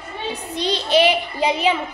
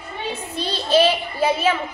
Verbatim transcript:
C A L M